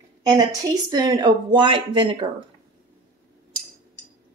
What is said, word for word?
and a teaspoon of white vinegar.